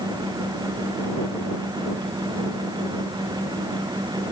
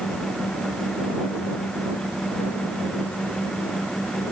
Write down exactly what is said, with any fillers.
(no speech)